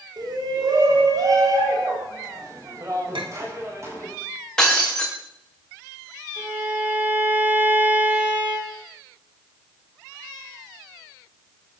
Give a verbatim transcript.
(no speech)